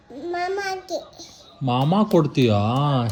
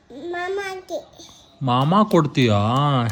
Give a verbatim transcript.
ಮಾಮಾಗೆ ಮಾಮ ಕೊಡ್ತೀಯಾ?